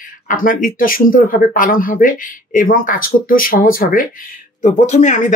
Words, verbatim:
আপনার ঈদটা সুন্দরভাবে পালন হবে এবং কাজ করতেও সহজ হবে। তো প্রথমে আমি